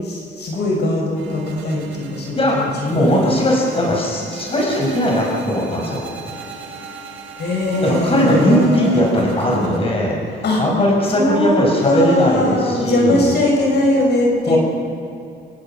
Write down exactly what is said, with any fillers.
すごいガードが硬いっていうんですよ。いや、もう私がやっぱ失敗しちゃいけないなと思ったんですよ。へえ。だから彼のルーティンってやっぱりあるので、あんまり気さくにやっぱり喋れないですし。邪魔しちゃいけないよねって。